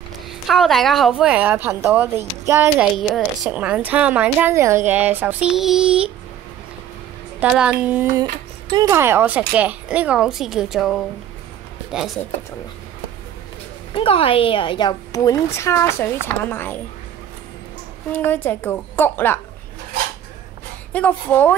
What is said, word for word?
Hello， 大家好，歡迎我嘅頻道。我哋而家咧就係要嚟食晚餐，晚餐就係嘅壽司。得啦，呢個係我食嘅，呢、這個好似叫做等下先，叫做咩？呢個係由本叉水產買嘅，應該就叫谷啦。呢、這個火